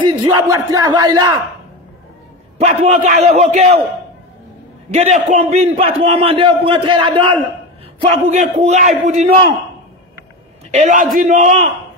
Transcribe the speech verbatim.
Si job ou travail là, patron qui a révoqué, il y a des combines, patron a demandé pour entrer là-dedans. Il faut que vous ayez courage pour dire non. Et leur dit non,